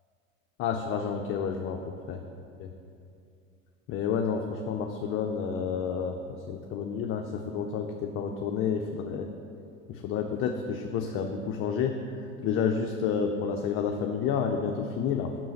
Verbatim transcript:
Ah, sur Agent, ok, ouais, je vois à peu près. Ok. Mais ouais, non, franchement, Barcelone, euh, c'est une très bonne ville, hein. Ça fait longtemps que t'es pas retourné. Il faudrait, il faudrait peut-être, parce que je suppose que ça a beaucoup changé. Déjà, juste euh, pour la Sagrada Familia, elle est bientôt finie là.